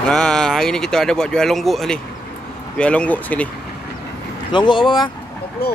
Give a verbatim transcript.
Nah, hari ni kita ada buat jual longgok sekali. Jual longgok sekali. Longgok apa bang?